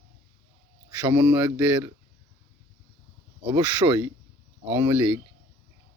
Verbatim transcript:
সমন্বয়কদের অবশ্যই আওয়ামী লীগ